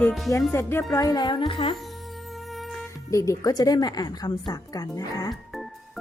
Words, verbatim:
เด็กเขียนเสร็จเรียบร้อยแล้วนะคะเด็กๆก็จะได้มาอ่านคำศัพท์กันนะคะ